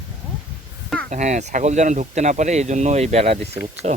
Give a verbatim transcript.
হ্যাঁ ছাগল যেন ঢুকতে না পারে এই জন্য এই বেড়া দিচ্ছে, বুঝছো?